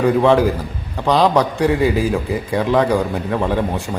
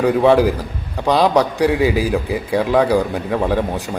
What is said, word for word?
ഒരുപാട് വരുന്നുണ്ട്. അപ്പോൾ ആ ഭക്തരുടെ ഇടയിലൊക്കെ കേരള ഗവൺമെൻറ്റിന് വളരെ മോശമായി